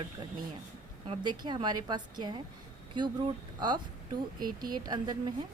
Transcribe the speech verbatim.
करनी है। अब देखिए हमारे पास क्या है, cube root of to eighty eight अंदर में है